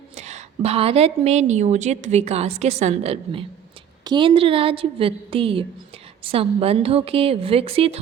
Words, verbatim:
भारत में नियोजित विकास के संदर्भ में केंद्र राज्य वित्तीय संबंधों के विकसित